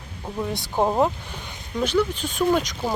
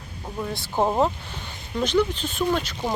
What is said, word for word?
обов'язково. Можливо, цю сумочку